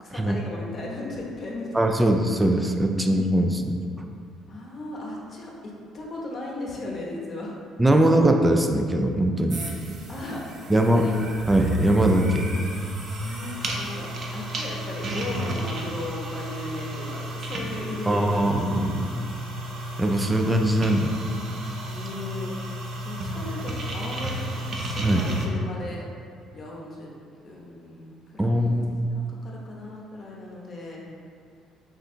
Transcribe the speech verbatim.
はい。草刈り機みたいなのついてるんですあ、か？そうです、そうです。あっちの方ですね。ああ、あっちは行ったことないんですよね、実は。なんもなかったですね、けど、本当に。ああ、やっ山、ぱり、はい、山だけ。ああ、なるほど。あっちはやっぱり龍馬のマグロが有名とか、そういうイあメージがあります。あ、やっぱそういう感じなんだ。へえ、どっちかというと、青森市まではい。車でよんじゅっぷんくおらい、ー、さんじかんかかるかなくらいなので、